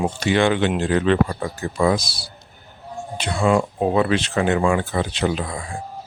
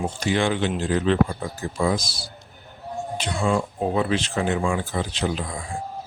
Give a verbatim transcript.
मुख्तियारगंज railway फाटक के पास, जहां ओवरब्रिज का निर्माण कार्य चल रहा है।